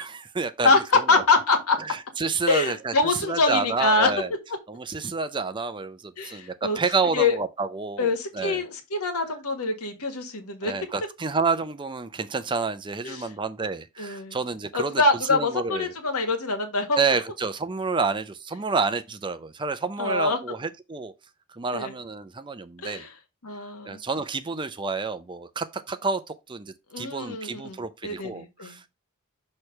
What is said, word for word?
약간 그런 것 같아요. 쓸쓸하게 약간 너무 "쓸쓸하지 않아?" 순정이니까. 예. "너무 쓸쓸하지 않아?" 막 이러면서 무슨 약간 어 폐가 오는 이게 것 예 같다고. 예. 스킨 스킨 하나 정도는 이렇게 입혀 줄 수 있는데. 예. 그러니까 "스킨 하나 정도는 괜찮잖아." 인제 해 줄 만도 한데 예. 저는 인제 아 그런 데 누가 돈 누가 뭐 쓰는 선물해 거를 주거나 이러진 않았나요? 예 그쵸. 선물을 안 해 줬 선물을 안 해 주더라고요. 차라리 아. 선물이라고 해 주고 그 말을 네. 하면은 상관이 없는데 예 아. 저는 기본을 좋아해요. 뭐 카타 카카오톡도 인제 기본 기본 음음음. 프로필이고 네네네 네.